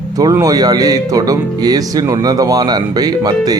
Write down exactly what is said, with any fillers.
தொழுநோயாளியை தொடும் இயேசுவின் உன்னதமான அன்பை மத்தேயு